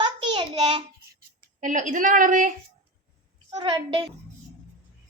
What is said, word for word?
പപ്പിയല്ലേ yellow ഇതെന്നാ colour red